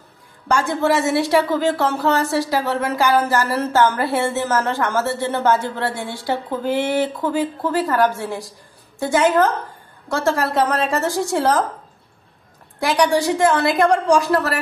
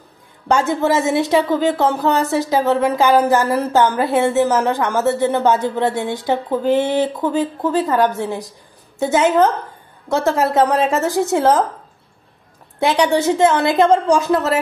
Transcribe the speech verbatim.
বাজি পোড়া জিনিসটা খুবই কম খাওয়ার চেষ্টা করবেন, কারণ জানেন তো আমরা হেলদি মানুষ, আমাদের জন্য বাজি পোড়া জিনিসটা খুবই খুবই খুবই খারাপ জিনিস। তো যাই হোক, গতকালকে আমার একাদশী ছিল। তো একাদশীতে অনেকে আবার প্রশ্ন করে